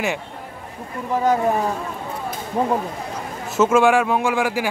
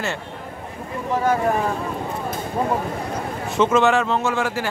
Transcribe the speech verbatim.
শুক্রবার আর মঙ্গলবার শুক্রবার আর মঙ্গলবারের দিনে